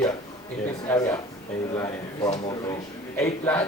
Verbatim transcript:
Here, in yeah. this area. eight lakh for motor. eight lakh